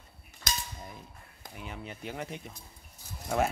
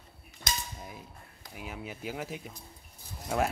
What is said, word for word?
Đấy, anh em nghe tiếng đã thích rồi các bạn.